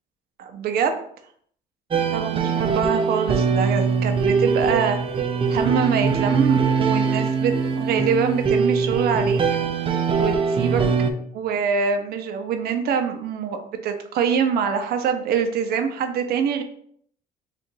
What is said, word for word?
بجد انا مش بحبها خالص، ده كانت بتبقى هم ما يتلم، والناس بت... غالبا بترمي الشغل عليك وتسيبك، ومش وان انت م- بتتقيم على حسب التزام حد تاني